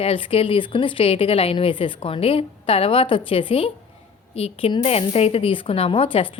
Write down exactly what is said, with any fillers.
L scale తీసుకుని స్ట్రైట్గా line వేసేసుకోండి. తర్వాత వచ్చేసి ఈ కింద ఎంత అయితే తీసుకున్నామో చెస్ట్